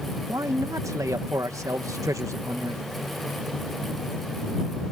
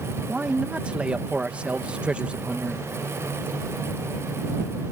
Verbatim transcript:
Why not lay up for ourselves treasures upon earth?